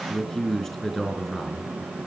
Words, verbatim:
refused the dog a run.